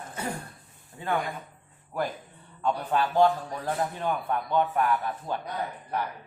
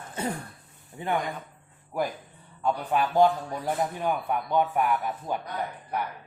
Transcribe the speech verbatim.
พี่น้องครับกล้วยเอาไปฝากบอสข้างบนแล้วนะพี่น้องฝากบอสฝากอาทวดกับ